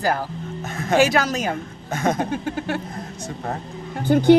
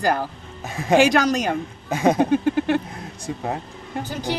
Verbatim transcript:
Hey John Liam. Süper. Türkiye